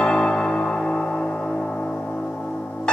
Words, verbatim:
(no speech)